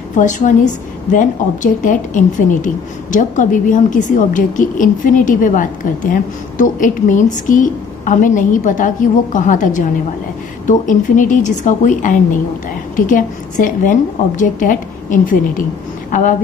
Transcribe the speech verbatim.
First one is when object at infinity. जब कभी भी हम किसी ऑब्जेक्ट की इन्फिनिटी पे बात करते हैं तो इट मीन्स कि हमें नहीं पता कि वो कहाँ तक जाने वाला है। तो इन्फिनिटी जिसका कोई एंड नहीं होता है, ठीक है, से व्हेन ऑब्जेक्ट एट इन्फिनिटी। अब आप